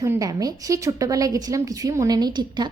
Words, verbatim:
ড্যামে। সেই ছোট্টবেলায় গেছিলাম, কিছুই মনে নেই ঠিকঠাক।